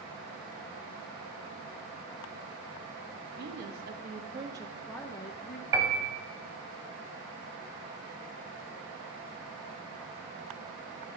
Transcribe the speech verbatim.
Venus at the approach of twilight reappears.